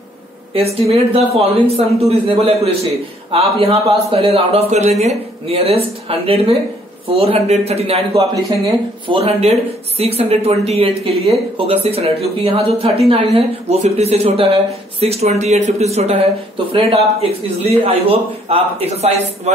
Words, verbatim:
Estimate the following some to reasonable accuracy. आप यहां पास पहले राउंड ऑफ कर लेंगे नियरेस्ट हंड्रेड में, फोर हंड्रेड थर्टी नाइन को आप लिखेंगे four hundred, six hundred twenty eight के लिए होगा सिक्स हंड्रेड, क्योंकि यहाँ जो थर्टी नाइन है वो फिफ्टी से छोटा है, सिक्स ट्वेंटी एट फिफ्टी से छोटा है। तो फ्रेंड आप इजिली आई होप आप एक्सरसाइज